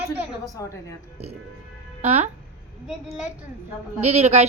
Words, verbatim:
दीदीला काय